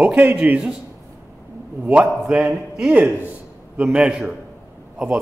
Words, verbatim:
Okay, Jesus, what then is the measure